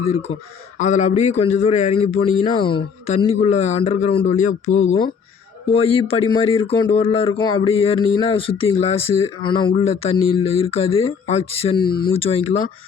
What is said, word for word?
இது இருக்கும். அதில் அப்படியே கொஞ்சம் தூரம் இறங்கி போனீங்கன்னா தண்ணிக்குள்ளே அண்டர் கிரவுண்ட் வழியாக போகும். போய் படி மாதிரி இருக்கும், டோர்லாம் இருக்கும். அப்படியே ஏறினீங்கன்னா சுற்றி கிளாஸு, ஆனால் உள்ளே தண்ணி இல்லை இருக்காது. ஆக்சிஜன் மூச்சு வாங்கிக்கலாம்.